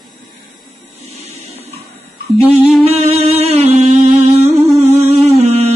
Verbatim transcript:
بما